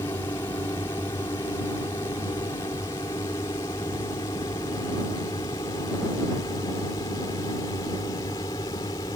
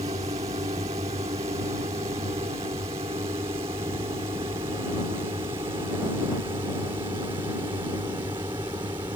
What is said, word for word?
(no speech)